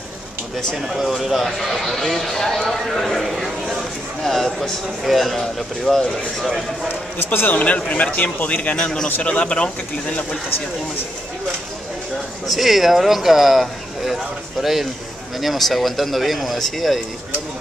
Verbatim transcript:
Como te decía, no puede volver a ocurrir. Nada, después queda en lo, lo privado y lo que sabe. Después de dominar el primer tiempo, de ir ganando uno cero, ¿da bronca que le den la vuelta así a Pumas? Sí, da bronca. Eh, por ahí veníamos aguantando bien, como decía, y